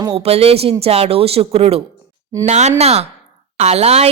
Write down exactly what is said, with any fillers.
ఉపదేశించాడు శుక్రుడు. నాన్న, అలా